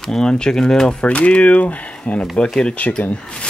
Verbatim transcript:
One chicken little for you, and a bucket of chicken.